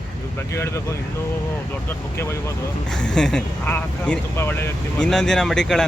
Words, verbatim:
ಇವ್ರ ಬಗ್ಗೆ ಹೇಳಬೇಕು ಇನ್ನೂ ದೊಡ್ಡ ದೊಡ್ಡ ಮುಖ್ಯ ಬರೀಬೋದು. ತುಂಬ ಒಳ್ಳೆ ವ್ಯಕ್ತಿ. ಇನ್ನೊಂದಿನ ಮಡಿಕಳ